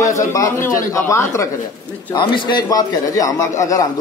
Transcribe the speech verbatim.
बात बात रख रहे हैं हम, इसका एक बात कह रहे हैं जी, हम अगर हम